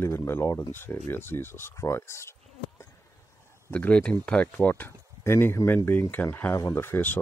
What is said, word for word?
believe in my Lord and Savior Jesus Christ. The great impact what any human being can have on the face of